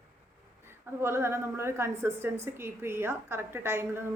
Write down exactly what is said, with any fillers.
അതുപോലെ തന്നെ നമ്മളൊരു കൺസിസ്റ്റൻസി കീപ്പ് ചെയ്യുക. കറക്റ്റ് ടൈമിൽ